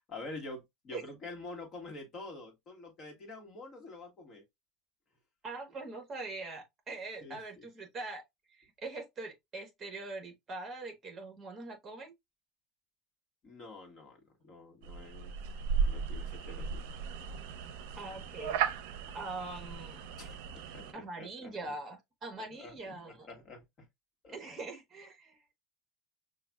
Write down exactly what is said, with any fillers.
A ver, yo, yo creo que el mono come de todo. Todo lo que le tira a un mono se lo va a comer. Ah, pues no sabía. Eh, Sí, a ver, ¿tu sí. fruta es estor- estereotipada de que los monos la comen? No, no, no, no, no es, no tiene ese estereotipo. Ah, ok. Am, amarilla, amarilla.